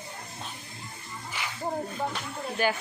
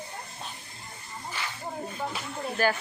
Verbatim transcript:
দেখ